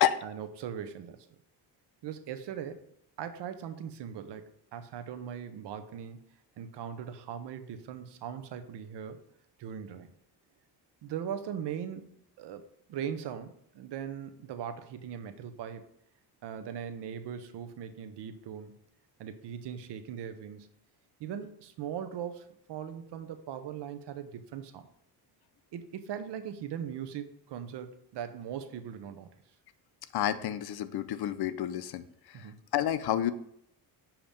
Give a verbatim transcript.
and observation as well. Because yesterday I tried something simple, like I sat on my balcony and counted how many different sounds I could hear during the rain. There was the main uh, rain sound, then the water hitting a metal pipe, uh, then a neighbor's roof making a deep tone, and a pigeon shaking their wings. Even small drops falling from the power lines had a different sound. It, it felt like a hidden music concert that most people do not notice. I think this is a beautiful way to listen. Mhm. I like how you